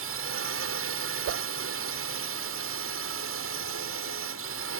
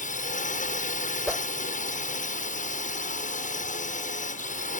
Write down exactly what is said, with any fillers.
(no speech)